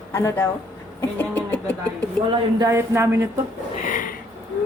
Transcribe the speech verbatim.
Ano daw? Ganyan yung nagda-diet. Wala yung diet namin ito.